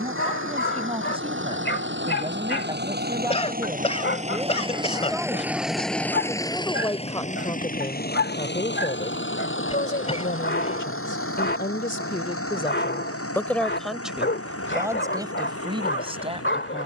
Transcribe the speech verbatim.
More confidence came out to see her. It wasn't the effort turned out to good. It astonished us. The silver white cotton cockapoo, properly folded, posing at one end of the chest, in undisputed possession. Look at our country, God's gift of freedom stacked upon